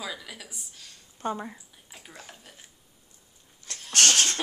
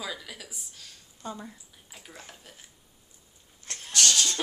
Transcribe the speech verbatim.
word it is. Bummer. I grew out of it.